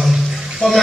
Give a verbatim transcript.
พ่อแม่